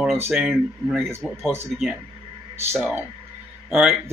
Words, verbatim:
what I'm saying when it gets posted again. So, all right.